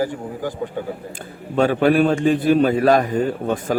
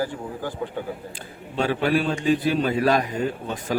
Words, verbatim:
त्याची भूमिका स्पष्ट करते. बरपणीमधली जी महिला आहे वत्सला